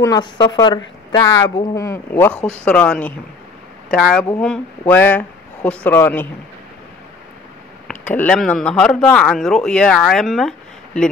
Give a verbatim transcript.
السفر تعبهم وخسرانهم، تعبهم وخسرانهم. تكلمنا النهاردة عن رؤية عامة